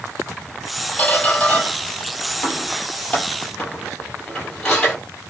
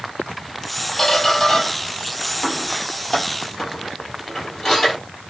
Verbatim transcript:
(no speech)